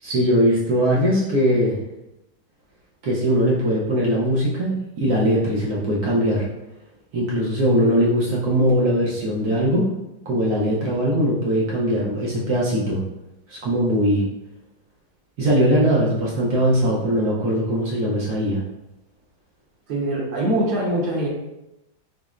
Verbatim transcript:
Sí, yo he visto varias que, que sí, uno le puede poner la música y la letra y se la puede cambiar. Incluso si a uno no le gusta como la versión de algo, como de la letra o algo, uno puede cambiar ese pedacito. Es como muy... Y salió de la nada, es bastante avanzado, pero no me acuerdo cómo se llama esa I A. Sí, sí, hay mucha, hay muchas